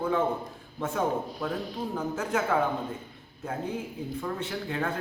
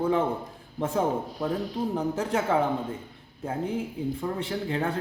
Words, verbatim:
बोलावं बसावं, परंतु नंतरच्या काळामध्ये त्यांनी इन्फॉर्मेशन घेण्यासाठी